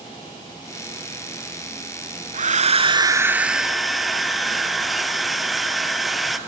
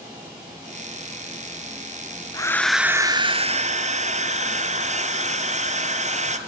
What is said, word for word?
(no speech)